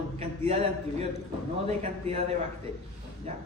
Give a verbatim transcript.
cantidad de antibióticos, no de cantidad de bacterias. ¿Ya?